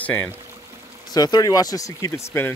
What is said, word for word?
Saying. So thirty watts just to keep it spinning.